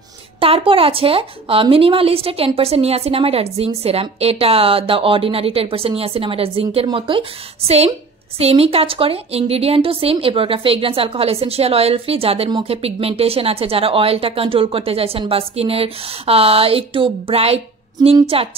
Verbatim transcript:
তারপর আছে মিনিমালিস্টের ten percent niacinamide আর zinc সেরাম, এটা the ordinary ten percent niacinamide আর জিঙ্কের মতোই সেম সেমই কাজ করে, ইনগ্রিডিয়েন্টও সেম। এই প্রোডাক্টটা fragrance, alcohol, essential oil free. যাদের মুখে পিগমেন্টেশন আছে, যারা অয়েলটা কন্ট্রোল করতে চাইছেন বা স্কিনের একটু ব্রাইটনিং চাচ্ছেন